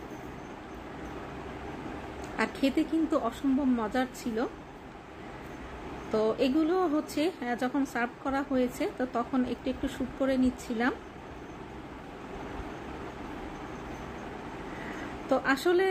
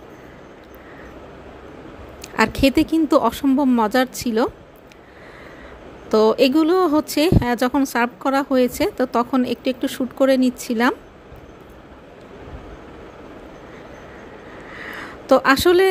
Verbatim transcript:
আর খেতে কিন্তু অসম্ভব মজার ছিল। তো এগুলো হচ্ছে যখন সার্ভ করা হয়েছে তো তখন একটু একটু শ্যুট করে নিচ্ছিলাম। তো আসলে